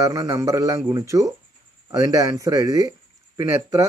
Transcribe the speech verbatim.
കാരണം നമ്പറെല്ലാം ഗുണിച്ചു അതിൻ്റെ ആൻസർ എഴുതി പിന്നെ എത്ര